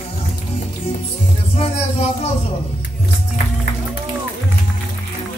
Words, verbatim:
Que suene su aplauso.